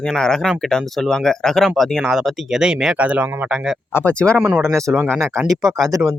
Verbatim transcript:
ஏன்னா ரகுராம் கிட்ட வந்து சொல்லுவாங்க. ரகுராம் பாத்தீங்கன்னா அதை பத்தி எதையுமே காதுல வாங்க மாட்டாங்க. அப்ப சிவராமன் உடனே சொல்லுவாங்க, ஆனா கண்டிப்பா கதிர் வந்து